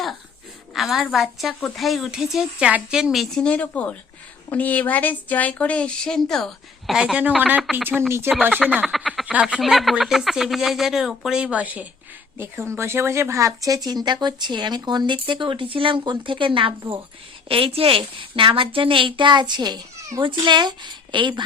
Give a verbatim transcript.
আমার বাচ্চা কোথায় উঠেছে চার্জের মেশিনের ওপর। উনি এভারেস্ট জয় করে এসছেন তো, তাই জন্য ওনার পিছন নিচে বসে না, সবসময় ভোল্টেজ স্টেবিলাইজারের ওপরেই বসে। দেখুন বসে বসে ভাবছে, চিন্তা করছে আমি কোন দিক থেকে উঠেছিলাম, কোন থেকে নামবো। এই যে নামার জন্য এইটা আছে, বুঝলে, এই